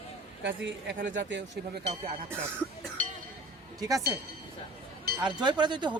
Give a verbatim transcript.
কাজে এখানে যাতে সেভাবে কাউকে আঘাত না, ঠিক আছে? আর জয় পরাজয় তো